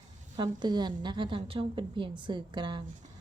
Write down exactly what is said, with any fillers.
คำเตือนนะคะทางช่องเป็นเพียงสื่อกลาง